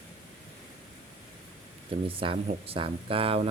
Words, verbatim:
จะมีสามหกสามเก้านะ